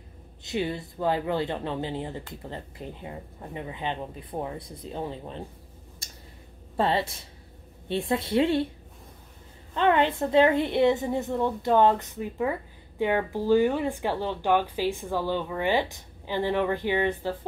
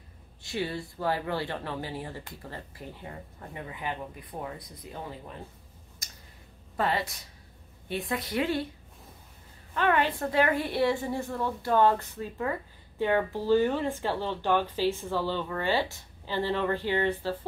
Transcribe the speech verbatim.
choose. Well, I really don't know many other people that paint hair. I've never had one before. This is the only one. But he's a cutie. Alright, so there he is in his little dog sleeper. They're blue, and it's got little dog faces all over it. And then over here is the